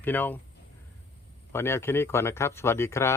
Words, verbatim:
พี่น้องวันนี้เอาแค่นี้ก่อนนะครับสวัสดีครับ